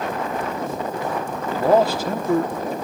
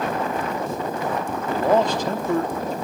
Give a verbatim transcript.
Lost temper.